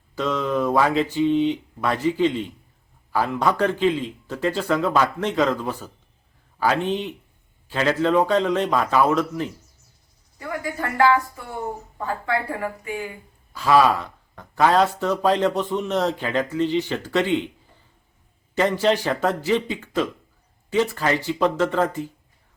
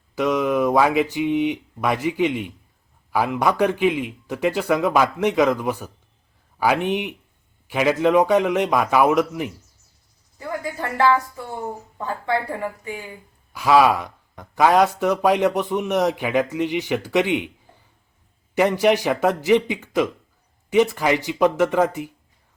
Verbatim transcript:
तर वांग्याची भाजी केली आणि भाकर केली तर त्याच्या संग भात नाही करत बसत. आणि खेड्यातल्या लोकांना लय भात आवडत नाही, तेव्हा ते थंड असतो, भात पाय ठणकते. हा काय असतं, पहिल्यापासून खेड्यातले जे शेतकरी त्यांच्या शेतात जे पिकतं तेच खायची पद्धत राहते.